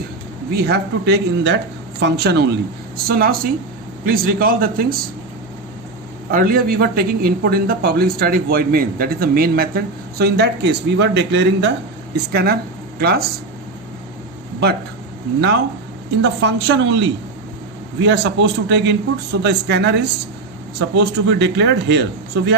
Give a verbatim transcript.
we have to take in that function only. So now see, please recall the things. Earlier we were taking input in the public static void main, that is the main method. So in that case we were declaring the scanner class, but now in the function only we are supposed to take input. So the scanner is supposed to be declared here. So we are